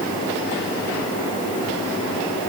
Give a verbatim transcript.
(no speech)